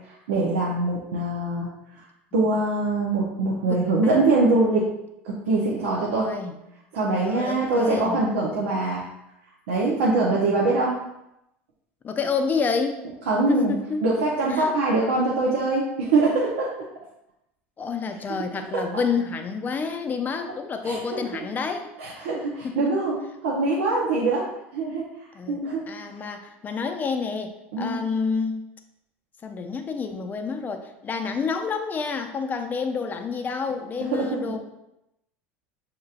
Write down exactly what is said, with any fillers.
để làm một ờ, tour, một một người hướng dẫn viên du lịch cực kỳ xịn sò cho tôi. Sau đấy Rồi, nhá, tôi sẽ có ok. phần thưởng cho bà. Đấy, phần thưởng là gì bà biết không? Một cái ôm chứ gì? Không, được phép chăm sóc hai đứa con cho tôi chơi. Ôi là trời, thật là vinh hạnh quá đi mất. Đúng là cô cô tên Hạnh đấy. Đúng không? Hợp lý quá gì nữa. Ừ. À mà mà nói nghe nè, um, sao định nhắc cái gì mà quên mất rồi. Đà Nẵng nóng lắm nha, không cần đem đồ lạnh gì đâu, đem đồ